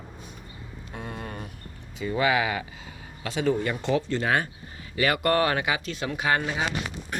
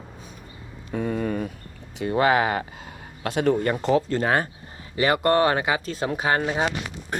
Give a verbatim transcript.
อืมถือว่าวัสดุยังครบอยู่นะแล้วก็นะครับที่สำคัญนะครับ